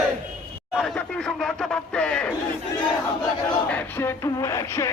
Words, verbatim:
জাতিসংঘ জবাব দে। একশো টু একশো